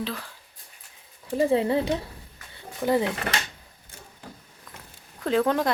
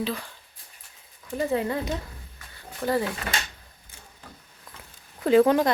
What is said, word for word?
খোলা যায় না, এটা খোলা যায় তো, খুলেও কোনো